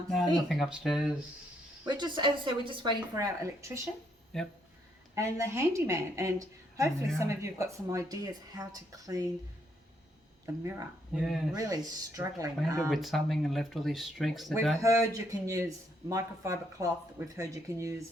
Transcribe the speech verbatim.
No, hey. Nothing upstairs. We're just, as I said, we're just waiting for our electrician. Yep. And the handyman, and hopefully yeah. some of you have got some ideas how to clean the mirror. We're yes. really struggling. Cleaned um, it with something and left all these streaks today. We've heard you can use microfiber cloth. We've heard you can use